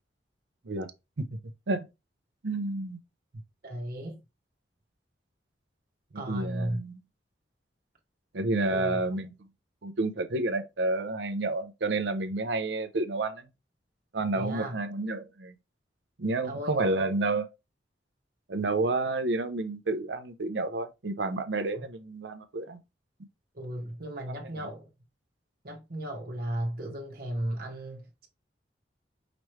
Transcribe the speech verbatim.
Ôi giời! Đấy. Thế thì, à Còn thế thì Ừ. là mình cùng cùng chung sở thích rồi đấy. Tớ hay nhậu, cho nên là mình mới hay tự nấu ăn ấy. Toàn Thế nấu một à? hai món nhậu, ừ. Nhỡ Ôi, không phải là nấu nấu, ơ, gì đâu, mình tự ăn tự nhậu thôi, thỉnh thoảng bạn bè đến thì mình làm một bữa. Ừ, nhưng mà nhắc nhậu nhắc nhậu là tự dưng thèm ăn